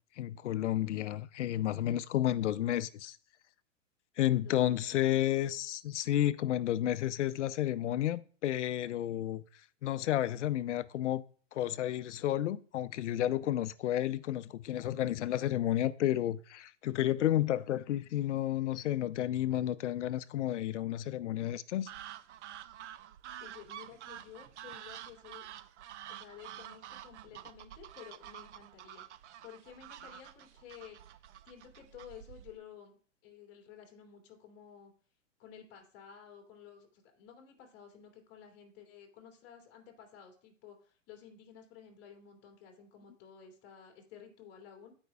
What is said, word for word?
en Colombia, eh, más o menos como en dos meses. Entonces, sí, como en dos meses es la ceremonia, pero no sé, a veces a mí me da como cosa ir solo, aunque yo ya lo conozco a él y conozco quienes organizan la ceremonia, pero yo quería preguntarte a ti si no, no sé, no te animas, no te dan ganas como de ir a una ceremonia de estas. Oye, mira que yo tengo así ese, o sea, desconozco completamente, pero me encantaría. ¿Por qué me encantaría? Porque siento que todo eso yo lo eh, relaciono mucho como con el pasado, con los, o sea, no con el pasado, sino que con la gente, con nuestros antepasados, tipo los indígenas, por ejemplo, hay un montón que hacen como todo esta, este ritual aún.